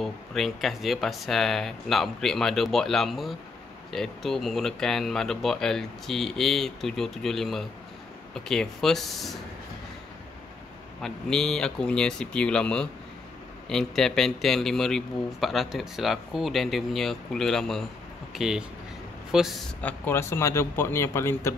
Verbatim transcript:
ringkas je pasal nak upgrade motherboard lama, iaitu menggunakan motherboard L G A tujuh tujuh lima. Ok, first ni aku punya C P U lama, Intel Pentium lima ribu empat ratus selaku, dan dia punya cooler lama. Ok, first aku rasa motherboard ni yang paling ter